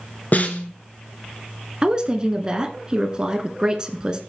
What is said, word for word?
"I was thinking of that," he replied with great simplicity.